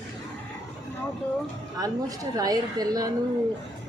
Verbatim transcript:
ಹೌದು, ಆಲ್ಮೋಸ್ಟ್ ರಾಯರದೆಲ್ಲನೂ